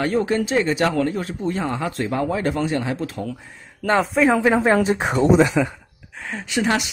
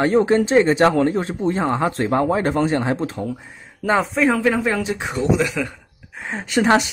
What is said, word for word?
啊，又跟这个家伙呢又是不一样啊，它嘴巴歪的方向还不同。那非常非常非常之可恶的呢，是它